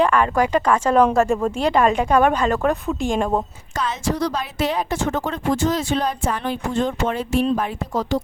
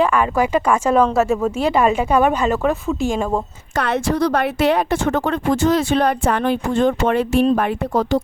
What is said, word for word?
আর কয়েকটা কাঁচা লঙ্কা দেবো, দিয়ে ডালটাকে আবার ভালো করে ফুটিয়ে নেবো। কাল যেহেতু বাড়িতে একটা ছোটো করে পুজো হয়েছিল, আর জানোই পুজোর পরের দিন বাড়িতে কত